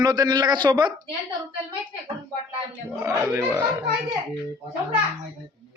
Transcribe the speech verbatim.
नव्हतं नेलं का सोबत? अरे वा